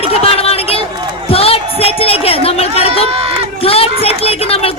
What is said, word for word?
പാടുവാണെങ്കിൽ third സെറ്റിലേക്ക് നമ്മൾ കടക്കും. തേർഡ് സെറ്റിലേക്ക് നമ്മൾ